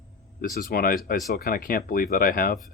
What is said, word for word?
This is one I, I still kind of can't believe that I have,